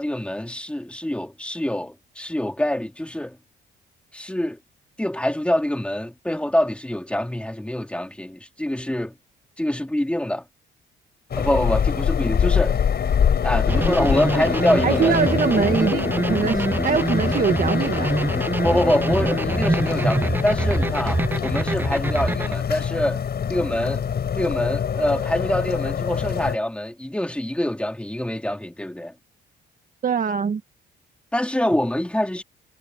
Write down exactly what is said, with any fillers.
这个门是是有是有是有概率，就是是这个排除掉这个门背后到底是有奖品还是没有奖品，这个是这个是不一定的。啊不不不，这不是不一定，就是啊怎么说呢？我们排除掉一个门，排除掉这个门，一定可能还有可能是有奖品的。不不不，不会，一定是没有奖品的。但是你看啊，我们是排除掉一个门，但是这个门这个门呃排除掉这个门之后，剩下两个门一定是一个有奖品，一个没奖品，对不对？对啊。但是我们一开始